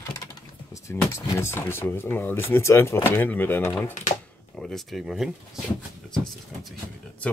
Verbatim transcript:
was die nächsten Messe so ist. Immer alles nicht so einfach zu handeln mit einer Hand. Aber das kriegen wir hin. So, jetzt ist das Ganze hier wieder. So.